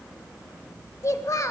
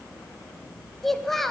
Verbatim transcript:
Igual.